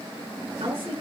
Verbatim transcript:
Elsie